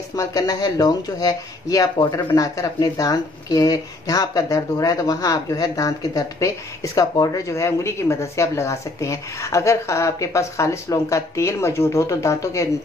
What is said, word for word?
इस्तेमाल करना है। लौंग जो है ये आप पाउडर बनाकर अपने दांत के जहाँ आपका दर्द हो रहा है तो वहाँ आप जो है दांत के दर्द पे इसका पाउडर जो है उंगली की मदद से आप लगा सकते हैं। अगर आपके पास खालिस लौंग का तेल मौजूद हो तो दांतों के